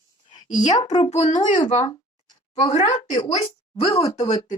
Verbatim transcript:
І я пропоную вам пограти, ось виготовити